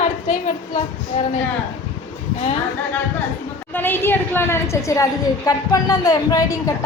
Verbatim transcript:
அடுத்த டைம் எடுத்துக்கலாம். வேற என்ன இடி எடுக்கலாம்னு நினச்சேன். சரி அது கட் பண்ண அந்த எம்ப்ராய்டிங் கட்